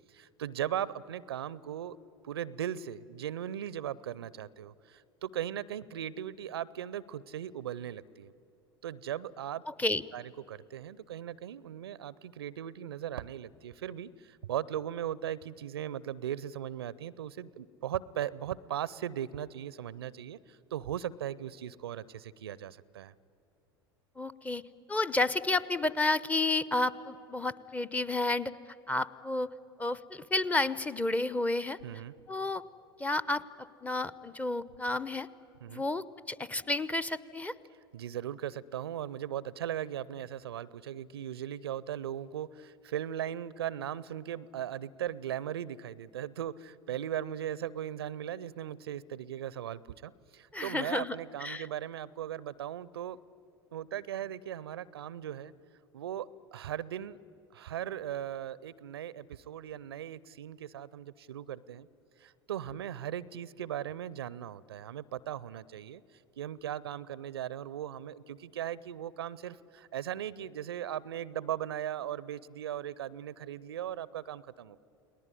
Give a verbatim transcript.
तो जब आप अपने काम को पूरे दिल से जेनुइनली जब आप करना चाहते हो, तो कहीं न कहीं क्रिएटिविटी आपके अंदर खुद से ही उबलने लगती है। तो जब आप ओके। कार्य को करते हैं, तो कहीं न कहीं उनमें आपकी क्रिएटिविटी नज़र आने ही लगती है। फिर भी बहुत लोगों में होता है कि चीज़ें मतलब देर से समझ में आती हैं, तो उसे बहुत पह बहुत पास से देखना चाहिए, समझना चाहिए, तो हो सकता है कि उस चीज़ को और अच्छे से किया जा सकता है। ओके, तो जैसे कि आपने बताया कि आप बहुत क्रिएटिव हैं एंड आप अ, फि- फिल्म लाइन से जुड़े हुए हैं, हुँ, हुँ। तो क्या आप अपना जो काम है हुँ, हुँ। वो कुछ एक्सप्लेन कर सकते हैं? जी, ज़रूर कर सकता हूँ और मुझे बहुत अच्छा लगा कि आपने ऐसा सवाल पूछा क्योंकि यूजुअली क्या होता है लोगों को फ़िल्म लाइन का नाम सुन के अ, अधिकतर ग्लैमर ही दिखाई देता है। तो पहली बार मुझे ऐसा कोई इंसान मिला जिसने मुझसे इस तरीके का सवाल पूछा। तो मैं अपने काम के बारे में आपको अगर बताऊँ तो होता क्या है देखिए हमारा काम जो है वो हर दिन हर अ, एक नए एपिसोड या नए एक सीन के साथ हम जब शुरू करते हैं तो हमें हर एक चीज़ के बारे में जानना होता है, हमें पता होना चाहिए कि हम क्या काम करने जा रहे हैं और वो हमें क्योंकि क्या है कि वो काम सिर्फ़ ऐसा नहीं कि जैसे आपने एक डब्बा बनाया और बेच दिया और एक आदमी ने खरीद लिया और आपका काम खत्म हो गया।